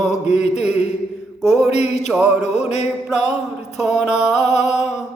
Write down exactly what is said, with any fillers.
গীতে করি চরণে প্রার্থনা।